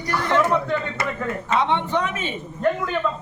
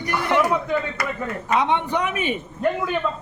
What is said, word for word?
ஆமாம் சுவாமி, என்னுடைய